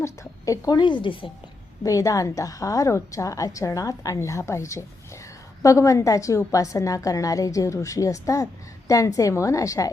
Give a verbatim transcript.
अर्थ एकोणीस डिसेंबर वेदांत हा रोजच्या आचरणात आणला पाहिजे. भगवंताची उपासना करणारे जे ऋषी असतात त्यांचे मन अशा